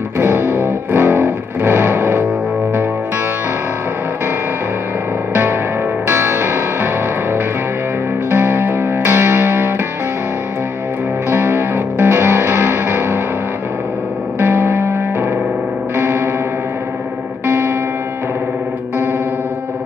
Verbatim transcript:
(no speech)